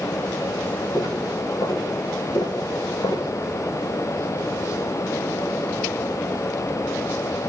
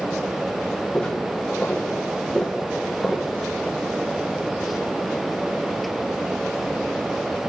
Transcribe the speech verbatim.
(no speech)